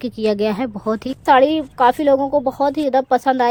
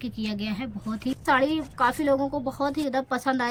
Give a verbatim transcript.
किया गया है। बहुत ही साड़ी काफ़ी लोगों को बहुत ही ज़्यादा पसंद आई।